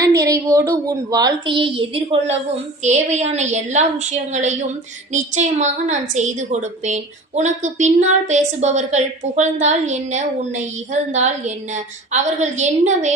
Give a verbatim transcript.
நிறைவோடு உன் வாழ்க்கையை எதிர்கொள்ளவும் தேவையான எல்லா விஷயங்களையும் நிச்சயமாக நான் செய்து கொடுப்பேன். உனக்கு பின்னால் பேசுபவர்கள் புகழ்ந்தால் என்ன, உன்னை இகழ்ந்தால் என்ன, அவர்கள் என்ன